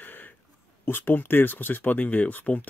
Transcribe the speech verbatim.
Os ponteiros, como vocês podem ver, os ponteiros